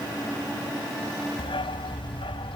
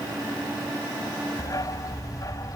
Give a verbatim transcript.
(no speech)